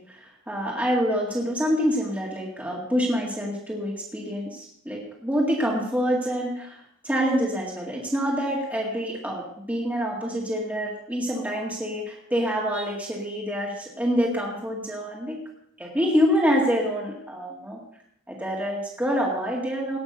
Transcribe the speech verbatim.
uh, I would also do something similar, like uh, push myself to experience like both the comforts and challenges as well. It's not that every uh, being an opposite gender, we sometimes say they have all luxury, they are in their comfort zone. Like every human has their own, uh, no, whether it's girl or boy, they are